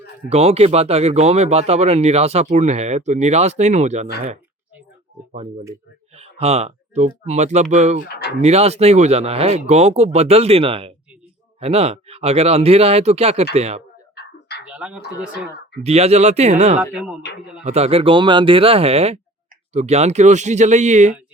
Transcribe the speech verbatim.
गांव के बात अगर गांव में वातावरण निराशापूर्ण है तो निराश नहीं हो जाना है पानी वाले। हाँ, तो मतलब निराश नहीं हो जाना है, गांव को बदल देना है, है ना। अगर अंधेरा है तो क्या करते हैं आप? जैसे दिया जलाते हैं ना। मतलब अगर गांव में अंधेरा है तो ज्ञान की रोशनी जलाइए।